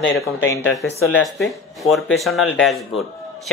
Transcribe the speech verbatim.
এরকম একটা ইন্টারফেস চলে আসবে। Professional dashboard